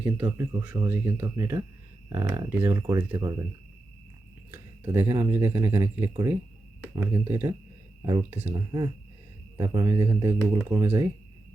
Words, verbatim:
কিন্তু আপনি খুব সহজেই কিন্তু আপনি এটা ডিসেবল করে দিতে পারবেন। তো দেখেন আমি যদি এখানে এখানে ক্লিক করি আমার কিন্তু এটা আর উঠতেছে না। হ্যাঁ, তারপর আমি যেখান থেকে গুগল ক্রোমে যাই,